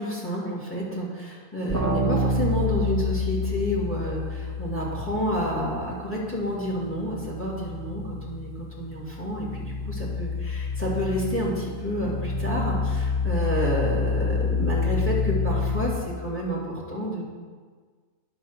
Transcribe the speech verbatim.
simple en fait. Heu, on n'est pas forcément dans une société où, heu, on apprend à à correctement dire non, à savoir dire non quand on est quand on est enfant et puis du coup ça peut ça peut rester un petit peu, heu, plus tard, heu, malgré le fait que parfois c'est quand même important de